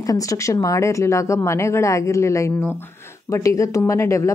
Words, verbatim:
Construction ಮಾಡೇ ಇರಲಿಲ್ಲ, ಆಗ ಮನೆಗಳೇ ಆಗಿರಲಿಲ್ಲ ಇನ್ನು. ಬಟ್ ಈಗ ತುಂಬಾ ಡೆವಲಪ್